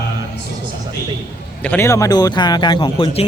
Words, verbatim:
สุขสันติเดี๋ยวคราวนี้เรามาดูทางอาการของคุณจิ้ง